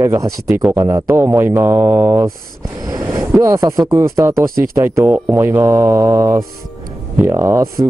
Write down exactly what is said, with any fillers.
りあえず走っていこうかなと思います。では早速スタートしていきたいと思います。いやー、す